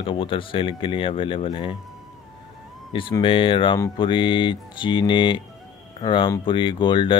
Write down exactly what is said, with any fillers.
कबूतर सेल के लिए अवेलेबल हैं। इसमें रामपुरी चीने, रामपुरी गोल्डन,